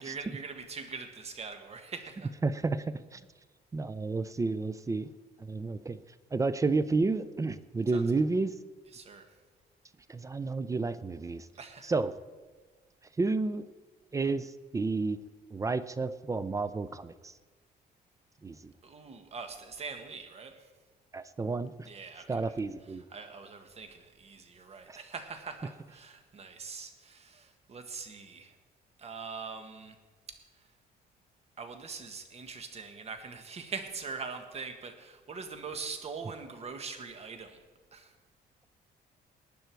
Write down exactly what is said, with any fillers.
You're gonna you're gonna be too good at this category. No, we'll see. We'll see. Um, okay, I got trivia for you. We're doing Sounds movies. Good. Yes, sir. Because I know you like movies. So, who is the writer for Marvel Comics? Easy. Ooh, oh, Stan Lee, right? That's the one. Yeah. Start off easy. I, I was overthinking it. Easy. You're right. Nice. Let's see. Um. Oh, well, this is interesting. You're not going to know the answer, I don't think. But what is the most stolen grocery item?